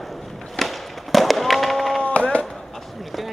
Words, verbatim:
네.